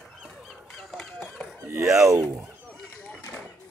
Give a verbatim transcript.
Yo.